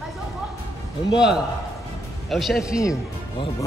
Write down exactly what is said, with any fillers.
Mas eu vou. Vambora. É o chefinho. Vambora.